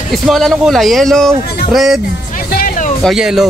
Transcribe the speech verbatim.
Small, anong kulay? Yellow, red? Yellow. Oh, yellow.